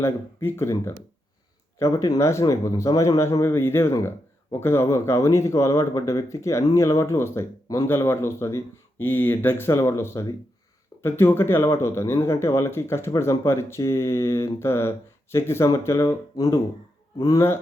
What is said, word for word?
ఇలాగ పీక్కు తింటారు. కాబట్టి నాశనం అయిపోతుంది, సమాజం నాశనం అయిపోతుంది. ఇదే విధంగా ఒక ఒక అవినీతికి అలవాటు పడ్డ వ్యక్తికి అన్ని అలవాట్లు వస్తాయి. మందు అలవాట్లు వస్తుంది, ఈ డ్రగ్స్ అలవాట్లు వస్తుంది, ప్రతి ఒక్కటి అలవాటు అవుతుంది. ఎందుకంటే వాళ్ళకి కష్టపడి సంపాదించేంత శక్తి సామర్థ్యాలు ఉండవు. ఉన్న